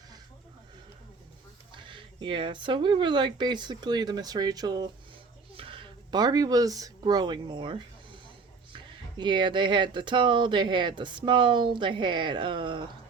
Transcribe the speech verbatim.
Yeah, so we were like basically the Miss Rachel. Barbie was growing more. Yeah, they had the tall, they had the small, they had uh